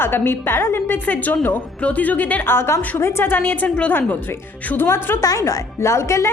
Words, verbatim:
আগামী প্যারালিম্পিক্সের জন্য প্রতিযোগীদের আগাম শুভেচ্ছা জানিয়েছেন প্রধানমন্ত্রী। শুধুমাত্র তাই নয়, লালকেল্লায়